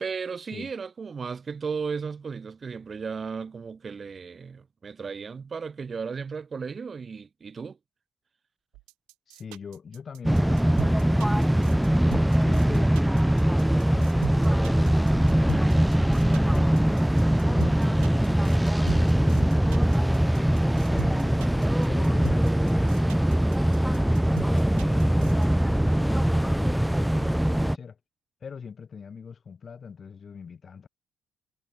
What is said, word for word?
Pero sí, Sí. era como más que todo esas cositas que siempre ya como que le me traían para que llevara siempre al colegio y, ¿y tú? Sí, yo, yo también tuve como ranchera, pero siempre tenía amigos con plata, entonces ellos me invitaban